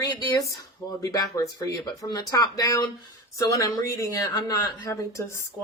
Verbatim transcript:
read these, well, it'll be backwards for you, but from the top down, so when I'm reading it, I'm not having to squat.